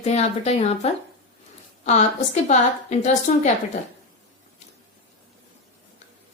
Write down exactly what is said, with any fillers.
देखते हैं आप बेटा यहाँ पर। और उसके बाद इंटरेस्ट ऑन कैपिटल,